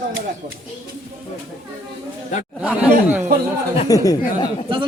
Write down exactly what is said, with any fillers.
রাখো